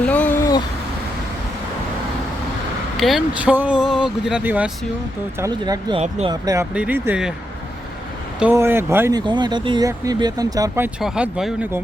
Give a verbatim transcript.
Hello, કેમ છો ગુજરાતી વાસીઓ? તો ચાલુ જ રાખજો આપણું આપણે આપણી રીતે. તો એક ભાઈની કોમેન્ટ હતી, એકની બે ત્રણ ચાર પાંચ છ સાત ભાઈઓની કોમેન્ટ